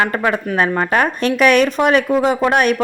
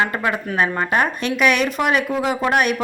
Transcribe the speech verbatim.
అంటపడుతుంది అనమాట. ఇంకా hair fall ఎక్కువగా కూడా అయిపోతుంది.